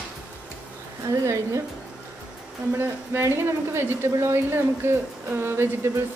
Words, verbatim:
അത് കഴിഞ്ഞ് നമ്മൾ വേണമെങ്കിൽ നമുക്ക് വെജിറ്റബിൾ ഓയിലിൽ നമുക്ക് വെജിറ്റബിൾസ്